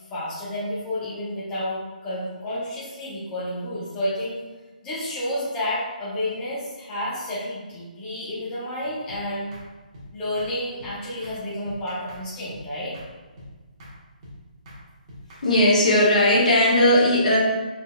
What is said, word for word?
faster than before, even without con- consciously recalling rules. So I think this shows that awareness has settled deeply into the mind, and learning actually has become a part of instinct, right? Yes, you're right. And uh, e- uh,